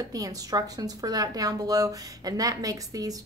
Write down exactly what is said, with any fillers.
put the instructions for that down below, and that makes these